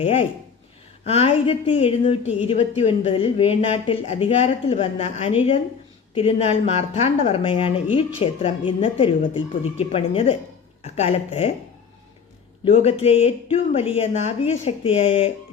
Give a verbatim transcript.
ായി. ആയിരത്തി എഴുന്നൂറ്റി ഇരുപത്തി ഒൻപതിൽ വേണാട്ടിൽ അധികാരത്തിൽ വന്ന അനിഴം തിരുനാൾ മാർത്താണ്ഡവർമ്മയാണ് ഈ ക്ഷേത്രം ഇന്നത്തെ രൂപത്തിൽ പുതുക്കിപ്പണിഞ്ഞത്. അക്കാലത്ത് ലോകത്തിലെ ഏറ്റവും വലിയ നാവിക ശക്തിയായ